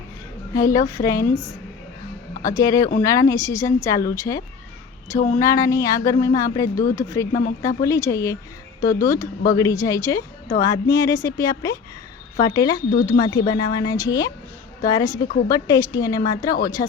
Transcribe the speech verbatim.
Hello friends, અત્યારે ઉનાળાની season ચાલુ છે. જો ઉનાળાની આ ગરમીમાં આપણે દૂધ ફ્રીજમાં મૂકતા ભૂલી જઈએ તો દૂધ બગડી જાય છે. તો આજની આ રેસીપી આપણે ફાટેલા દૂધમાંથી બનાવવાના છીએ. તો આ રેસીપી ખૂબ જ ટેસ્ટી અને માત્ર ઓછા